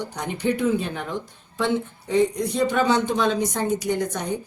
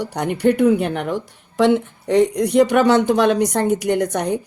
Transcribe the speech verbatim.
आणि फेटून घेणार आहोत. पण हे प्रमाण तुम्हाला मी सांगितलेलंच आहे.